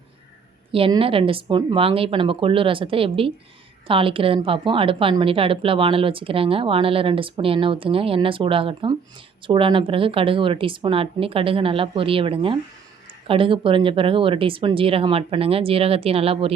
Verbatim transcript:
எண்ணெய் ரெண்டு ஸ்பூன். வாங்க இப்போ நம்ம கொள்ளு ரசத்தை எப்படி தாளிக்கிறதுன்னு பார்ப்போம். அடுப்பு ஆன் பண்ணிவிட்டு அடுப்பில் வானல் வச்சுக்கிறாங்க. வானலில் ரெண்டு ஸ்பூன் எண்ணெய் ஊற்றுங்க. எண்ணெய் சூடாகட்டும். சூடான பிறகு கடுகு ஒரு டீஸ்பூன் ஆட் பண்ணி கடுகு நல்லா பொரிய விடுங்க. கடுகு பொரிஞ்ச பிறகு ஒரு டீஸ்பூன் ஜீரகம் ஆட் பண்ணுங்கள். ஜீரகத்தையும் நல்லா பொரிய